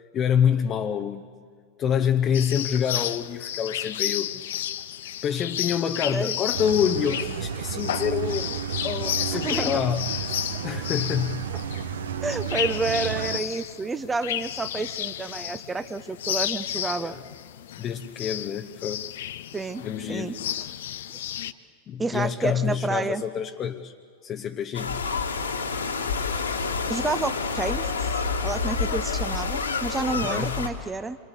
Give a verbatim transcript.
Eu era muito mau ao Uno. Toda a gente queria sempre jogar ao Uno e eu ficava sempre a Uno. Depois sempre tinha uma carta, corta o Uno e eu esqueci de dizer o Uno. Oh, sempre... ah. Pois era, era isso. E jogava em só peixinho também. Acho que era aquele jogo que toda a gente jogava. Desde pequeno, né? Foi. Sim, Vamos sim. E, e rasquetes na praia. E outras coisas, sem ser peixinho. Jogava ao Cave, olha lá como é que aquilo se chamava, mas já não me lembro como é que era.